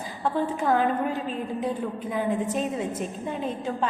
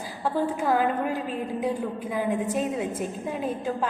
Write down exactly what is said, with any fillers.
അപ്പോൾ ഇത് കാണുമ്പോൾ ഒരു വീടിൻ്റെ ഒരു ലുക്കിലാണ് ഇത് ചെയ്ത് വെച്ചേക്കുന്നത്. ഇതാണ് ഏറ്റവും